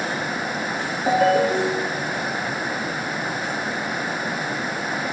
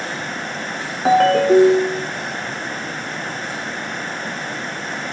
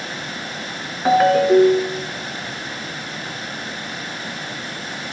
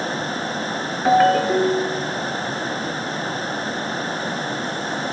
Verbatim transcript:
(no speech)